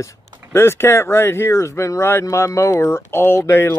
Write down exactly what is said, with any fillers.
This cat right here has been riding my mower all day long.